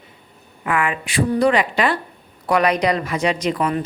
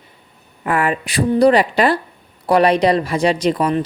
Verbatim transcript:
আর সুন্দর একটা কলাই ডাল ভাজার যে গন্ধ,